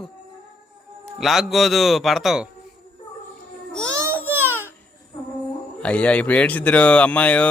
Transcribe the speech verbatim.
లాగ్గోదు పడతావు. అయ్యా ఇప్పుడు ఏడ్చిద్దరు అమ్మాయో.